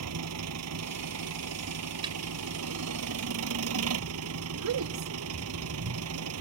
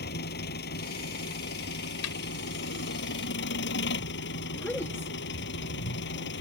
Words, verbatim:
Goodness.